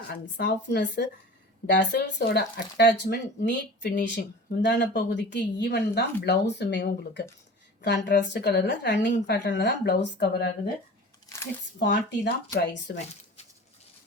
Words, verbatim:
அந்த softness, டசல்ஸோட attachment, NEET finishing. முந்தான பகுதிக்கு ஈவன் தான் ப்ளவுஸுமே உங்களுக்கு கான்ட்ராஸ்ட் கலரில் ரன்னிங் பேட்டர்னில் தான் ப்ளவுஸ் கவர் ஆகுது. சிக்ஸ் ஃபார்ட்டி தான் ப்ரைஸுமே.